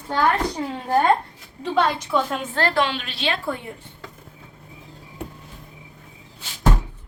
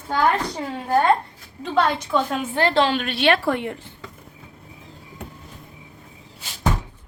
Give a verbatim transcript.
Şimdi Dubai çikolatamızı dondurucuya koyuyoruz.